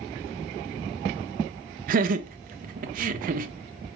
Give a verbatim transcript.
(no speech)